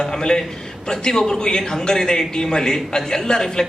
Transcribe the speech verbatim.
ಆಮೇಲೆ ಪ್ರತಿಯೊಬ್ಬರಿಗೂ ಏನ್ ಹಂಗರ್ ಇದೆ ಈ ಟೀಮ್ ಅಲ್ಲಿ ಅದೆಲ್ಲ ರಿಫ್ಲೆಕ್ಟ್